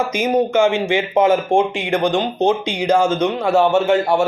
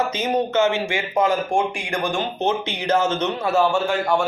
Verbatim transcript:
திமுகவின் வேட்பாளர் போட்டியிடுவதும் போட்டியிடாததும் அது அவர்கள் அவர்